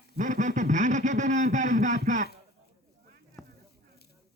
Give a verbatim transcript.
मेरे को ध्यान रखे दोनों अंपायर इस बात का।